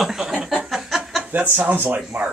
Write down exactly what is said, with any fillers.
That sounds like Mark.